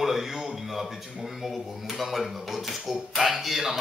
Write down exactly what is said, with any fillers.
Ula yu linga pichi momi mobo bo mama linga bauti sko kange na